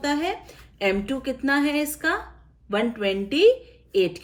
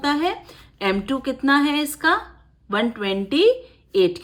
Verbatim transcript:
है। M to कितना है इसका वन ट्वेंटी एट